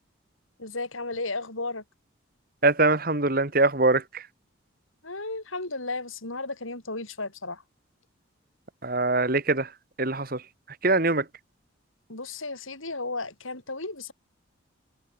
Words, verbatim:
ازيك؟ عامل ايه؟ اخبارك؟ اه تمام الحمد لله، انتي ايه اخبارك؟ آه الحمد لله، بس النهارده كان يوم طويل شويه بصراحه. آه ليه كده؟ ايه اللي حصل؟ احكي لي عن يومك. بص يا سيدي، هو كان طويل بس